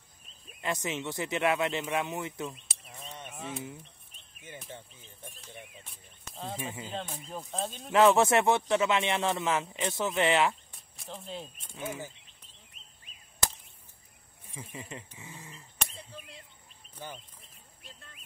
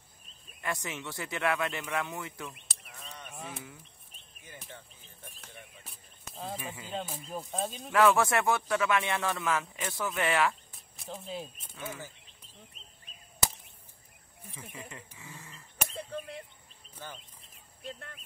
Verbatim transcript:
Assim, você tirar vai demorar muito. Ah, sim. Hum. Ah, para tirar mandioca. Ah, não, você pode trabalhar normal. É só ver, ah? Só ver. Hum. Você come? Não.